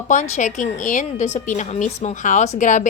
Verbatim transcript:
Upon checking in doon sa pinaka mismong house, grabe